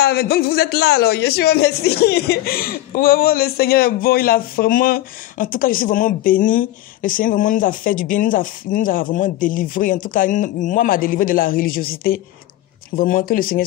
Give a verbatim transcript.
Ah, donc vous êtes là alors, Yeshua, merci. Vraiment, le Seigneur est bon, il a vraiment, en tout cas, je suis vraiment bénie. Le Seigneur vraiment nous a fait du bien, nous a, nous a vraiment délivré. En tout cas, moi, m'a délivré de la religiosité. Vraiment, que le Seigneur